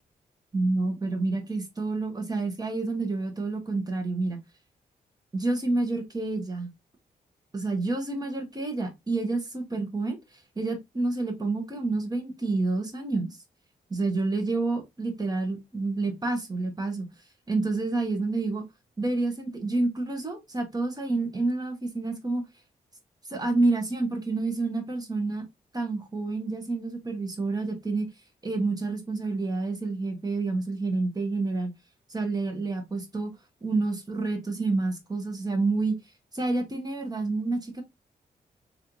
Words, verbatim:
No, pero mira que es todo lo, o sea, es que ahí es donde yo veo todo lo contrario. Mira, yo soy mayor que ella. O sea, yo soy mayor que ella y ella es súper joven. Ella, no sé, le pongo que unos veintidós años. O sea, yo le llevo literal, le paso, le paso. Entonces ahí es donde digo, debería sentir, yo incluso, o sea, todos ahí en, en la oficina es como s- admiración, porque uno dice una persona tan joven ya siendo supervisora, ya tiene eh, muchas responsabilidades, el jefe, digamos, el gerente general, o sea, le, le ha puesto unos retos y demás cosas, o sea, muy o sea, ella tiene, de verdad, es una chica